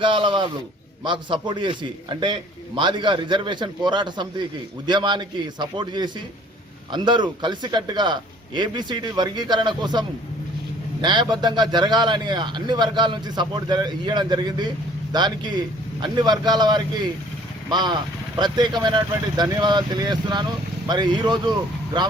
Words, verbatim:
వాళ్ళు మాకు సపోర్ట్ చేసి అంటే మాదిగా రిజర్వేషన్ పోరాట సమితికి ఉద్యమానికి సపోర్ట్ చేసి అందరూ కలిసికట్టుగా ఏబిసిడి వర్గీకరణ కోసం న్యాయబద్ధంగా జరగాలని అన్ని వర్గాల నుంచి సపోర్ట్ ఇవ్వడం జరిగింది. దానికి అన్ని వర్గాల వారికి మా ప్రత్యేకమైనటువంటి ధన్యవాదాలు తెలియజేస్తున్నాను. మరి ఈరోజు గ్రామ